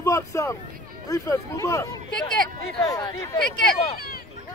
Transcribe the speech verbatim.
Move up some. Defense, move up. Kick it. Defense, defense, kick it.